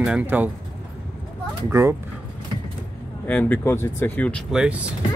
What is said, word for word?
Continental Group, and because it's a huge place